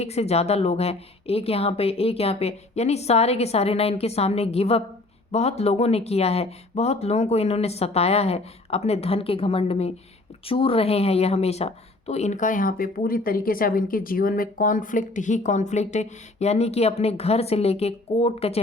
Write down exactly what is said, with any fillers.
एक से ज़्यादा लोग हैं, एक यहाँ पे एक यहाँ पे, यानी सारे के सारे ना इनके सामने गिव अप बहुत लोगों ने किया है, बहुत लोगों को इन्होंने सताया है अपने धन के घमंड में, चूर रहे हैं ये हमेशा। तो इनका यहाँ पे पूरी तरीके से अब इनके जीवन में कॉन्फ्लिक्ट ही कॉन्फ्लिक्ट है, यानी कि अपने घर से लेके कोर्ट कचहरी